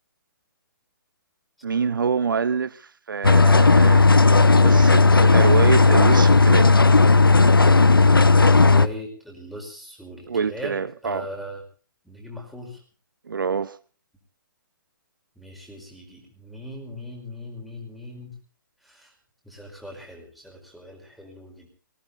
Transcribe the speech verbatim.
مين هو مؤلف آه، قصة رواية اللص والكلاب؟ رواية اللص والكلاب والكلاب اه. آه نجيب محفوظ. برافو. ماشي يا سيدي، مين مين مين مين مين نسألك سؤال حلو، نسألك سؤال حلو جدا.